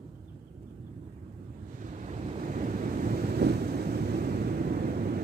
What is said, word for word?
(no speech)